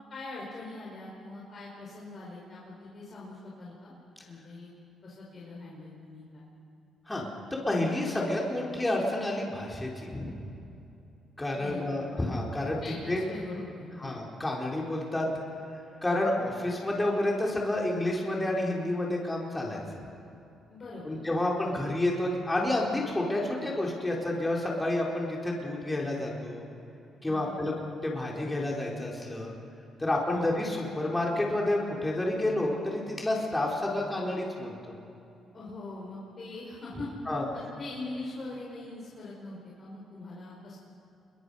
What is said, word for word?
मग काय अडचणी आल्या किंवा काय प्रसंग आले त्याबद्दल काही सांगू शकाल का? म्हणजे कसं केलं हँडल तुम्ही काय? हां, तर पहिली सगळ्यात मोठी अडचण आली भाषेची. कारण हं. अ, हां, कारण तिथे येतच नाही बरोबर. हां, कानडी बोलतात. कारण ऑफिसमध्ये वगैरे तर सगळं इंग्लिशमध्ये आणि हिंदीमध्ये काम चालायचं. पण बरोबर. जेव्हा आपण घरी येतो आणि अगदी छोट्या-छोट्या गोष्टी असतात, जेव्हा सकाळी आपण जिथे दूध घ्यायला जातो किंवा हां, आपल्याला कुठे भाजी घ्यायला जायचं असलं, तर आपण जरी सुपरमार्केटमध्ये कुठे जरी गेलो, तरी तिथला स्टाफ सगळा कानडीच बोलतो. हो, मग ते हां. मग तिथे इंग्लिश वगैरे काही यूज करत नव्हते का मग तुम्हाला कसं?